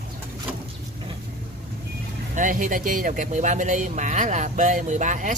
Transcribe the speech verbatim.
Đây Hitachi đầu kẹp mười ba mi li, mã là B mười ba